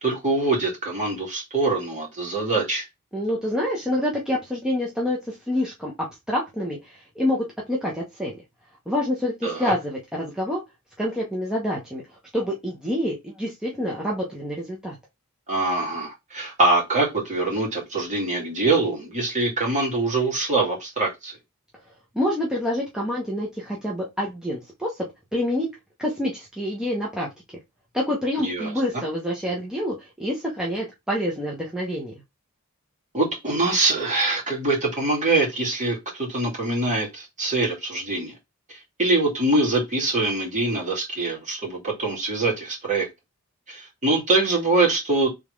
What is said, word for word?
только уводят команду в сторону от задач. Ну, ты знаешь, иногда такие обсуждения становятся слишком абстрактными и могут отвлекать от цели. Важно все-таки Так. связывать разговор с конкретными задачами, чтобы идеи действительно работали на результат. Ага. А как вот вернуть обсуждение к делу, если команда уже ушла в абстракции? Можно предложить команде найти хотя бы один способ применить космические идеи на практике. Такой прием Ясно. быстро возвращает к делу и сохраняет полезное вдохновение. Вот у нас э, как бы это помогает, если кто-то напоминает цель обсуждения. Или вот мы записываем идеи на доске, чтобы потом связать их с проектом. Но также бывает, что